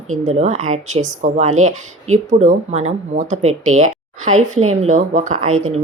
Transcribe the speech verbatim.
ఇందులో యాడ్ చేసుకోవాలి. ఇప్పుడు మనం మూత పెట్టి హై ఫ్లేమ్లో ఒక ఐదు నిమిషాలు